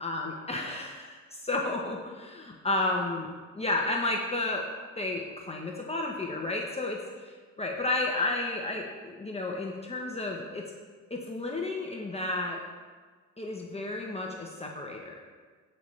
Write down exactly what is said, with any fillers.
Um, so, um, yeah, and, like, the they claim it's a bottom feeder, right? So it's right, but I I I you know, in terms of it's it's limiting in that it is very much a separator.